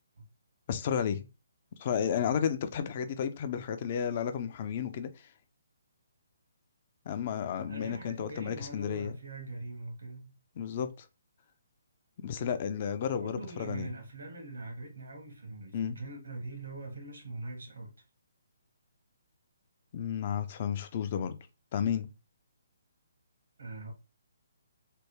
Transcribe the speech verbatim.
بس اتفرج عليه. اتفرج عليه. يعني اعتقد انت بتحب الحاجات دي، طيب بتحب الحاجات اللي هي لها علاقه بالمحامين وكده. اما بما انك انت قلت ملاك جريمة برضه، اسكندريه. فيها جريمة وكده. بالظبط. بس لا ال- جرب جرب وبرضه اتفرج من عليه. الأفلام اللي عجبتني أوي في ال- في امم. الجنرا دي اللي هو فيلم اسمه نايفز أوت. ما عارف- ما شفتوش ده برضه، بتاع مين؟